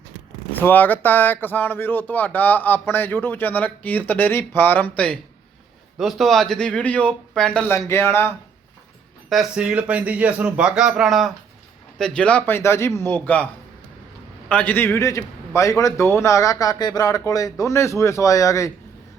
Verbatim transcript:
ਸਵਾਗਤ ਹੈ ਕਿਸਾਨ ਵੀਰੋ ਤੁਹਾਡਾ ਆਪਣੇ YouTube ਚੈਨਲ ਕੀਰਤ ਡੇਰੀ ਫਾਰਮ ਤੇ। ਦੋਸਤੋ ਅੱਜ ਦੀ ਵੀਡੀਓ ਪਿੰਡ ਲੰਗਿਆਣਾ ਤਹਿਸੀਲ ਪੈਂਦੀ ਜੀ ਇਸ ਨੂੰ ਬਾਘਾ ਪੁਰਾਣਾ ਤੇ ਜ਼ਿਲ੍ਹਾ ਪੈਂਦਾ ਜੀ ਮੋਗਾ। ਅੱਜ ਦੀ ਵੀਡੀਓ 'ਚ ਬਾਈ ਕੋਲੇ ਦੋ ਨਾਗਾ ਕਾਕੇ ਬਰਾੜ ਕੋਲੇ ਦੋਨੇ ਸੂਏ ਸਵਾਏ ਆ ਗਏ।